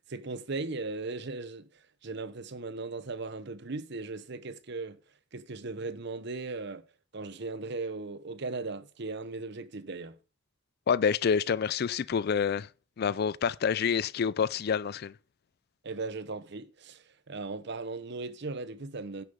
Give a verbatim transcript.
ces conseils. Euh, j'ai j'ai- j'ai l'impression maintenant d'en savoir un peu plus et je sais qu'est-ce que, qu'est-ce que je devrais demander euh, quand je viendrai au, au Canada, ce qui est un de mes objectifs d'ailleurs. Ouais, ben, je te, je te remercie aussi pour euh, m'avoir partagé ce qui est au Portugal dans ce cas-là. Eh ben, je t'en prie. Euh, en parlant de nourriture, là, du coup, ça me donne